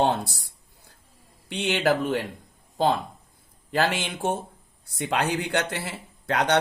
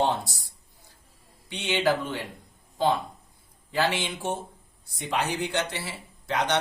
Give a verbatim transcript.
Pond's, P A W N, pawn, यानी इनको सिपाही भी कहते हैं, प्यादा